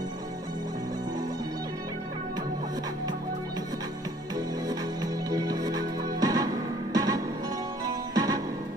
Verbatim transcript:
(no speech)